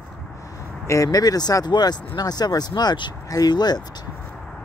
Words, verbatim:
And maybe the Southwest, not so as much, how you lived.